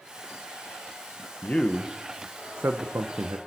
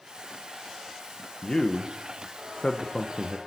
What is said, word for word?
Use, said the pumpkinhead.